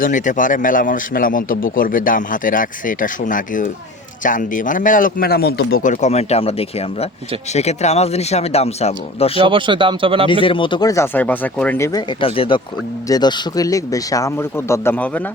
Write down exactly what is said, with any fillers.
নিতে পারে। মেলা মানুষ মেলা মন্তব্য করবে, দাম হাতে রাখছে, এটা সোনা কি চাঁদি, মানে মেলা লোক মেলা মন্তব্য করে কমেন্টে আমরা দেখি আমরা। সেক্ষেত্রে আমার জিনিসে আমি দাম চাবো, দর্শক অবশ্যই দাম চাবেন, নিজের মতো করে যাচাই বাছাই করে নেবে। এটা যে যে দর্শকের লিখ বেশি আহামরি কোনো দরদাম হবে না।